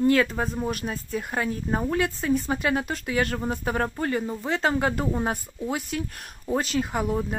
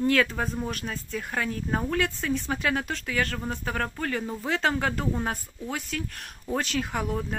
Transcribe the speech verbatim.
нет возможности хранить на улице, несмотря на то, что я живу на Ставрополе, но в этом году у нас осень очень холодная.